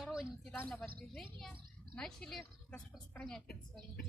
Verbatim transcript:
Сторонники данного движения начали распространять свои идеи.